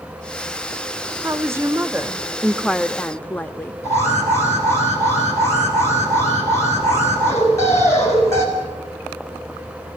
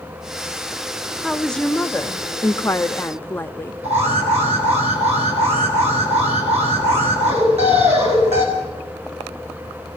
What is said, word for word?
How is your mother? Inquired Anne politely.